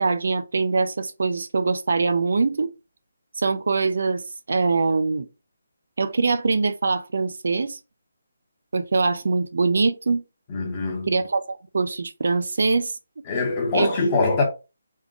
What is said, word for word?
em aprender essas coisas que eu gostaria muito. São coisas. é, Eu queria aprender a falar francês, porque eu acho muito bonito. Uhum. Queria fazer um curso de francês. É, eu posso Eu te cortar?